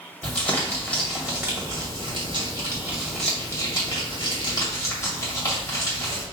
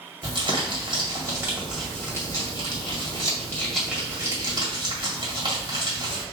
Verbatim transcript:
(no speech)